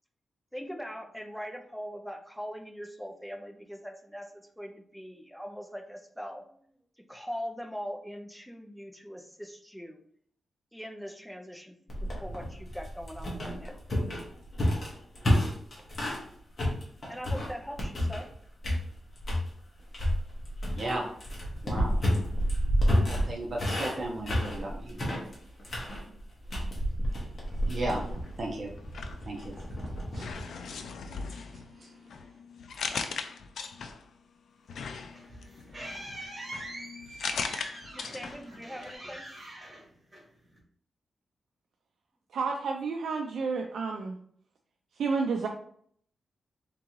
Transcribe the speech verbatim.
think about and write a poem about calling in your soul family, because that's in essence going to be almost like a spell to call them all into you to assist you in this transition for what you've got going on right now. And I hope that helps you, sir. Yeah. Wow. That thing about the soul family really got me. Yeah. Thank you. Thank you. Todd, have you had your um, human design